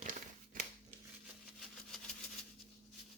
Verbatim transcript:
(no speech)